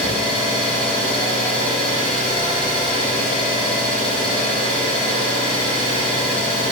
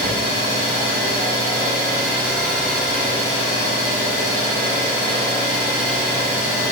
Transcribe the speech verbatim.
(no speech)